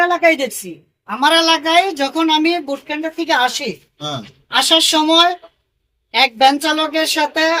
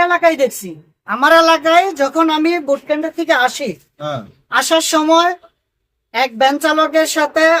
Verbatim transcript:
এলাকায় দেখছি, আমার এলাকায় যখন আমি ভোট কেন্দ্র থেকে আসি, আসার সময় এক ভ্যান চালকের সাথে